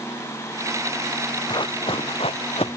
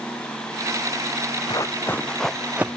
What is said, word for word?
(no speech)